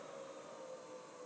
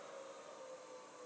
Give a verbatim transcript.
(no speech)